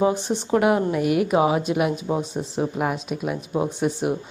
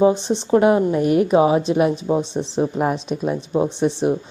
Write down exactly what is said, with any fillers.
Boxes కూడా ఉన్నాయి, గాజు lunch boxes, plastic lunch boxes.